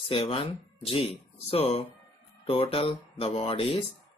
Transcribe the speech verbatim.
seven G. So total the watt is